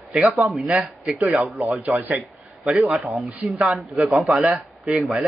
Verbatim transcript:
另一方面咧，亦都有內在性，或者用阿唐先生嘅講法咧，佢認為咧。